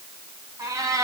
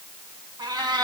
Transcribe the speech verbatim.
(no speech)